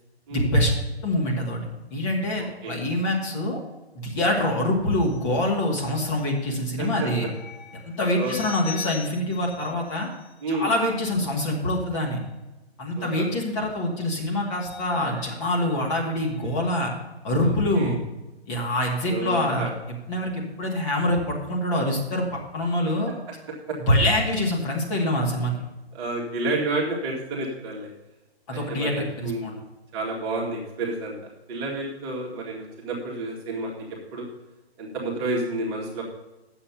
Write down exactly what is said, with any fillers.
The best moment అదోటి. ఏంటంటే climax theatre అరుపులు, గోలలు సంవత్సరం వెయిట్ చేసిన సినిమా అది. ఎంత వెయిట్ చేసానో నాకు తెలుసు. ఆ 'ఇన్ఫినిటీ వార్' తర్వాత హ్మ్. చాలా వెయిట్ చేశాను సంవత్సరం ఎప్పుడవుతదా అని. అంత సూపర్. వెయిట్ చేసిన తర్వాత వచ్చిన సినిమా కాస్త జనాలు, హడావిడి, గోల, అరుపులు ఆ ఎగ్జైట్‌లో ఆహ్, హ్మ్. 'కెప్టెన్ అమెరికా' ఎప్పుడైతే హ్యామర్ అది పట్టుకుంటాడో అరుస్తారు పక్కనున్నోళ్ళు. భలే ఎంజాయ్ చేసాం ఫ్రెండ్స్‌తో ఎళ్ళాం ఆ సినిమాకి. ఓకే. ఇలాంటి వాటిని ఫ్రెండ్స్‌తోనే చూడాలి. అదొక అయితే మరి థియేటర్ హ్మ్. ఎక్స్‌పీరియన్స్. చాలా బాగుంది ఎక్స్‌పీరియన్స్ అంతా. 'పిల్ల వీరుతో' మరి నువ్వు చిన్నప్పుడు చూసిన సినిమా నీకెప్పుడు ఎంత ముద్ర వేసింది మనసులో?